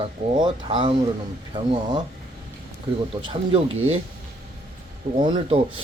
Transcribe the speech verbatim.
갖고 다음으로는 병어, 그리고 또 참조기. 그리고 오늘 또